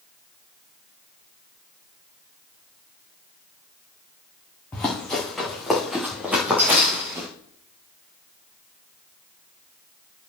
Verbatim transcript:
(no speech)